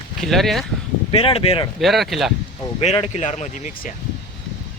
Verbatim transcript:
खिल्लार आहे ना? बेराड बेराड बेराड खिल्लार. हो बेराड खिल्लार मध्ये मिक्स आहे.